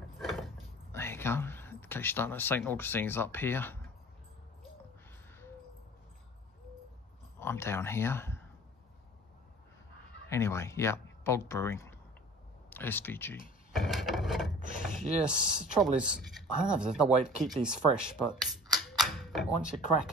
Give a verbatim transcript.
There you go. In case you don't know, Saint Augustine's up here. I'm down here. Anyway, yeah, Bog Brewing, S V G. Yes, the trouble is, I don't know if there's no way to keep these fresh, but once you crack